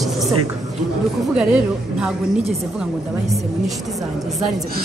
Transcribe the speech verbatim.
ni ukuvuga rero ntago nigeze vuga ngo ndabahisemo n'inshuti zanjye zarinze